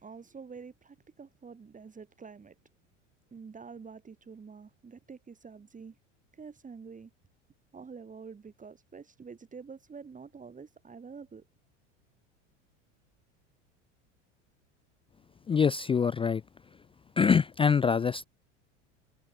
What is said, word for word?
Also very practical for desert climate. Dal bati churma, gatte ki sabzi, kher sangri all evolved because fresh vegetables were not always available. Yes, you are right. And Rajasthan